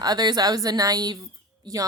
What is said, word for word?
Others, I was a naive young